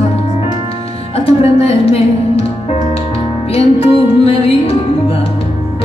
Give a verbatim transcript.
hasta aprenderme bien tus medidas,